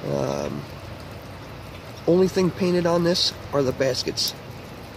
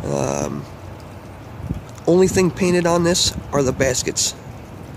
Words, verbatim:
Um, only thing painted on this are the baskets.